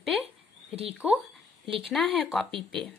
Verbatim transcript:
पे री को लिखना है कॉपी पे।